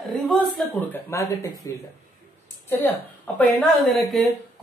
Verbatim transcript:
ரிவர்ஸ்ல கொடுக்க magnetic field. சரியா? அப்ப என்ன ஆகுது எனக்கு